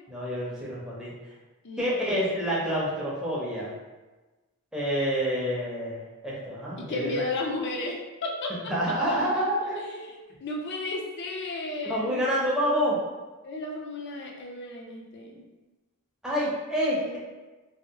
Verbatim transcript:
No, yo sí respondí. ¿Qué es la claustrofobia? Eh, esto, ajá. Y qué miedo a las mujeres. No puede Vamos, voy ser. ganando, vamos. Es la fórmula de Albert Einstein. ¡Ay! ¡Eh!